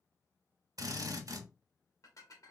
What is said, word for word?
(no speech)